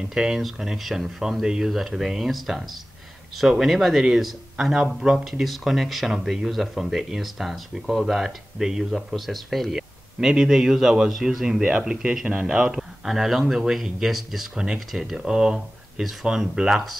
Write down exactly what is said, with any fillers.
maintains connection from the user to the instance. So whenever there is an abrupt disconnection of the user from the instance, we call that the user process failure. Maybe the user was using the application and out, and along the way he gets disconnected, or his phone blacks